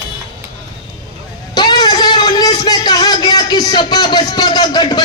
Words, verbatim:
दो हजार उन्नीस में कहा गया कि सपा बसपा का गठबंधन